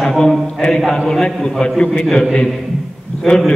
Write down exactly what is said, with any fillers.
Erikától megtudhatjuk, mi történt